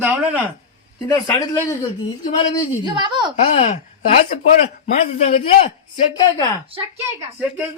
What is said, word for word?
धावलं ना तिने साडीत लगेच गेली इतकी मला मी दिली. हा आज पोर माझं सांगत शक्य आहे का? शक्य आहे का? शक्य